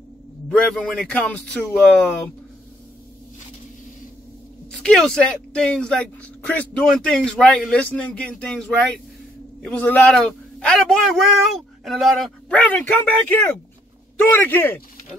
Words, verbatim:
brethren, when it comes to uh, skill set, things like Chris doing things right, listening, getting things right. It was a lot of attaboy Will and a lot of, Reverend, come back here, do it again.